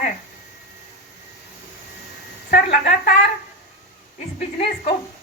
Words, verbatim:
है। सर लगातार इस बिजनेस को